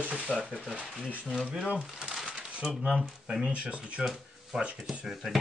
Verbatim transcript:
Значит, так, это лишнее уберем, чтобы нам поменьше, если что, пачкать все это.